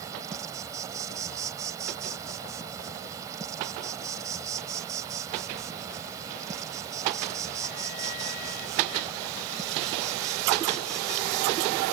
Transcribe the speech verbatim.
(no speech)